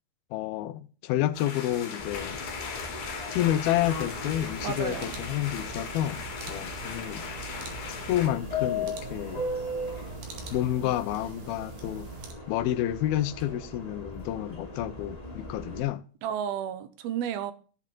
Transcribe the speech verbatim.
어, 전략적으로 이제 팀을 짜야 되고 움직여야 맞아요. 되고 하는 게 있어서 어, 저는 축구만큼 이렇게 몸과 마음과 또 머리를 훈련시켜 줄 수 있는 운동은 없다고 믿거든요. 어, 좋네요.